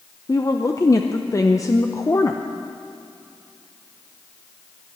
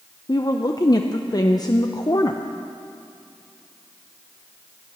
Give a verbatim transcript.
We were looking at the things in the corner.